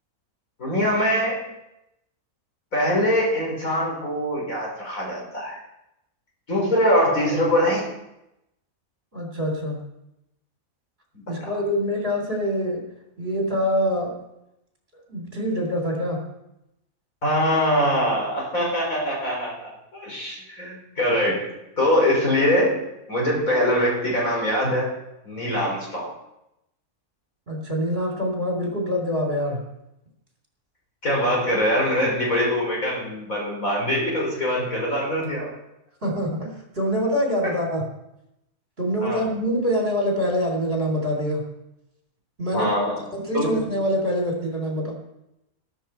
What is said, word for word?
दुनिया में पहले इंसान को याद रखा जाता है, दूसरे और तीसरे को नहीं। अच्छा अच्छा। इसका अच्छा। मेरे ख्याल से ये था थ्री इडियट था क्या? हाँ करेक्ट। तो इसलिए मुझे पहला व्यक्ति का नाम याद है, नील आर्मस्ट्रॉन्ग। अच्छा, नील आर्मस्ट्रॉन्ग तुम्हारा बिल्कुल गलत जवाब है यार। क्या बात कर रहे हैं यार, मैंने इतनी बड़ी भूमिका बन- बांधी थी उसके बाद गलत आंसर दिया। तुमने बताया क्या बताया? तुमने मुझे हाँ मून पे जाने वाले पहले आदमी का नाम बता दिया। मैंने हाँ। चंद्र पे तो जाने वाले पहले व्यक्ति का नाम बताओ।